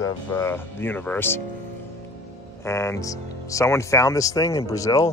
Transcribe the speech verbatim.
of uh, the universe. And someone found this thing in Brazil